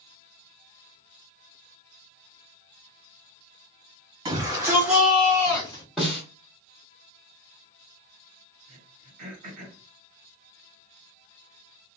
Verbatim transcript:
Come on!